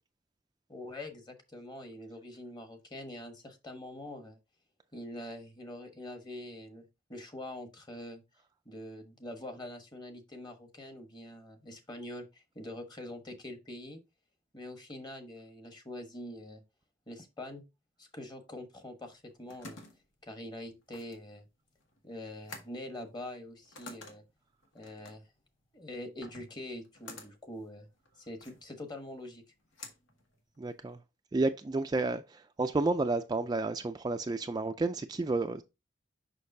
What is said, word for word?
Ouais, exactement, il est d'origine marocaine et à un certain moment, heu, il a il aurait il avait le le choix entre, heu, de d'avoir la nationalité marocaine ou bien espagnole et de représenter quel pays. Mais au final, heu, il a choisi, heu, l'Espagne, ce que je comprends parfaitement, heu, car il a été, heu heu, né là-bas et aussi, heu heu, é éduqué et tout. Du coup, heu, c'est tout c'est totalement logique. D'accord. Et il y a, qui- donc il y a, en ce moment, dans la, par exemple, la- si on prend la sélection marocaine, c'est qui vo-